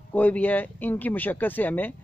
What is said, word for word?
कोई भी है, इनकी मशक्क़त से हमें